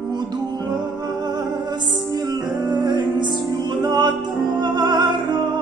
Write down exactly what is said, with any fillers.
Tudo é silêncio na terra.